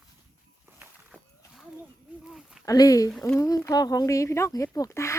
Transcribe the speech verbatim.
อะไรอือพอของดีพี่น้องเฮ็ดปวกตา